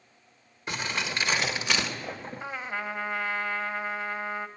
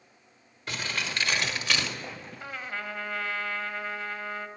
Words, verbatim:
(no speech)